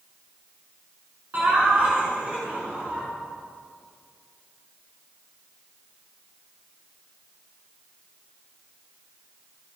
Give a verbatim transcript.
(no speech)